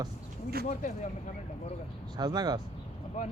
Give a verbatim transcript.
সাজনা গাছ